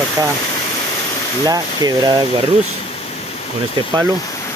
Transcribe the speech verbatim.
Acá la quebrada Guarrús con este palo